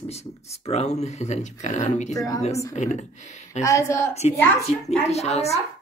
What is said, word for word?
ein bisschen das Brown. Ich habe keine Ahnung, wie die das eine. Also, sieht, ja, sieht niedlich aus.